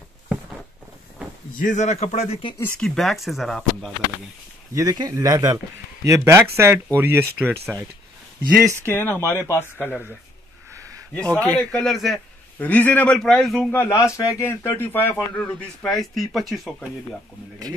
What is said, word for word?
ये जरा कपड़ा देखें, इसकी बैक से जरा आप अंदाजा लगें, ये देखें लेदर, ये बैक साइड और ये स्ट्रेट साइड, ये इसके है ना हमारे पास कलर्स है, ये okay. सारे कलर्स है। रीजनेबल प्राइस दूंगा, लास्ट रह गए thirty five hundred rupees price थी, पच्चीस सौ का ये भी आपको मिलेगा।